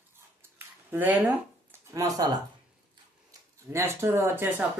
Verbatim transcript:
నేను మసాలా నెక్స్ట్ వచ్చేసి